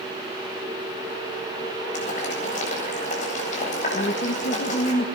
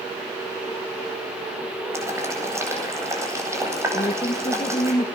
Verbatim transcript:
Ini